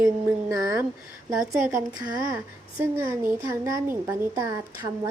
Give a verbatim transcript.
ยืนมึงน้ำแล้วเจอกันค่ะซึ่งงานนี้ทางด้านหนิงปณิตาทำวั